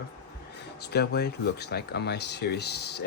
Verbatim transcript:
So that what it looks like on my Series